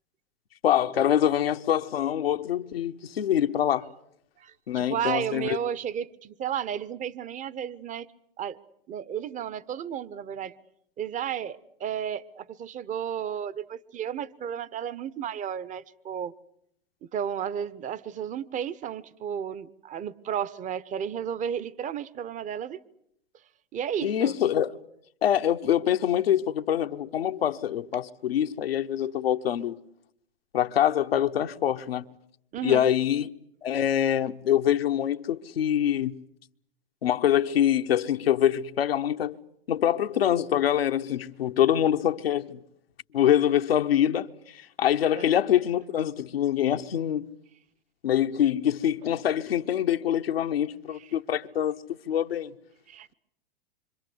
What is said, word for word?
Tipo, ah, eu quero resolver minha situação, o outro que, que se vire pra lá. Né? Tipo, então, ai, assim, o meu, eu cheguei, tipo, sei lá, né? Eles não pensam nem às vezes, né? Tipo, a, né, eles não, né? Todo mundo, na verdade. Eles, ah, é, é, a pessoa chegou depois que eu, mas o problema dela é muito maior, né? Tipo, então, às vezes as pessoas não pensam, tipo, no próximo, né? Querem resolver literalmente o problema delas e, e é isso. Isso, é, eu, eu penso muito isso, porque, por exemplo, como eu passo, eu passo por isso, aí às vezes eu tô voltando pra casa, eu pego o transporte, né? Uhum. E aí é, eu vejo muito que uma coisa que, que, assim, que eu vejo que pega muito é no próprio trânsito, a galera, assim, tipo, todo mundo só quer tipo, resolver sua vida, aí gera aquele atrito no trânsito, que ninguém, assim, meio que, que se, consegue se entender coletivamente para que o trânsito flua bem.